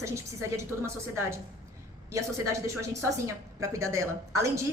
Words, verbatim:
a gente precisaria de toda uma sociedade. E a sociedade deixou a gente sozinha para cuidar dela. Além disso,